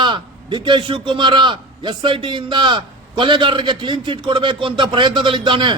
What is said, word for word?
D K Shivakumara S I T ಇಂದ ಕೊಲೆಗಾರರಿಗೆ clean chit ಕೊಡಬೇಕು ಅಂತ ಪ್ರಯತ್ನದಲ್ಲಿದ್ದಾನೆ.